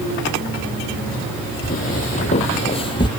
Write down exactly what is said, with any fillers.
(no speech)